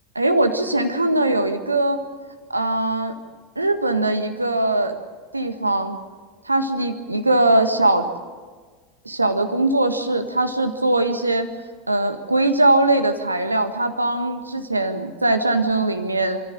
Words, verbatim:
诶，我之前看到有一个，呃，日本的一个地方，它是一一个小小的工作室，它是做一些呃硅胶类的材料，它帮之前在战争里面